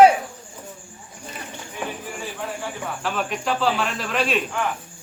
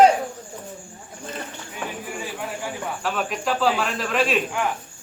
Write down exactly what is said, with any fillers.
நம்ம கிட்டப்பா மறைந்த பிறகு